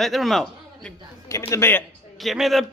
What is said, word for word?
Take the remote. Give me the beer. Give me the